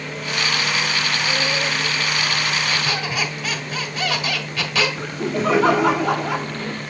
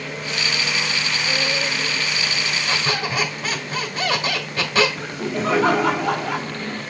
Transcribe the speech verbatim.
(no speech)